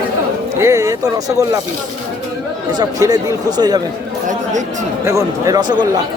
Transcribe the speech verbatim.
এ এ তো রসগোল্লা পিস, এসব খেলে দিল খুশ হয়ে যাবে। দেখছি দেখুন এই রসগোল্লা।